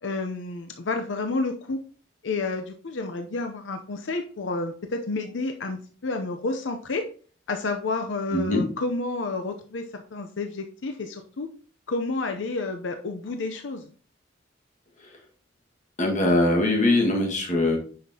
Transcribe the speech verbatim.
hem, valent vraiment le coup et heu, du coup, j'aimerais bien avoir un conseil pour, heu, peut-être m'aider un petit peu à me recentrer, à savoir, Mmh heu, mh. comment, heu, retrouver certains objectifs et surtout comment aller, heu, bah, au bout des choses. Ah bah, oui, oui, non mais je